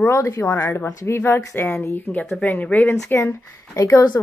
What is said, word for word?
world if you want Art of Montevivox, and you can get the brand new Raven skin. It goes